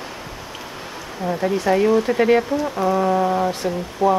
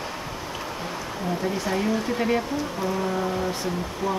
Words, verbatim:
Uh, tadi sayur tu tadi apa? Uh, sengkuang